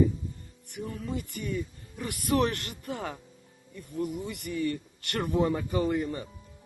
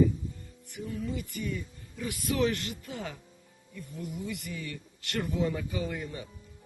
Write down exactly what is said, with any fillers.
Це умиті росою жита, і в лузі червона калина.